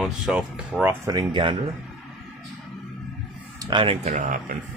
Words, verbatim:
self-profiting gander. That ain't gonna happen.